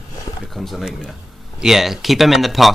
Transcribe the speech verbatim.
becomes a nightmare. Yeah, keep them in the pot